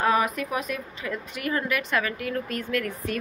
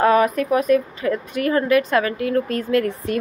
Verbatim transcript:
सिर्फ और सिर्फ थ्री हंड्रेड सेवेंटीन रुपीज़ में रिसीव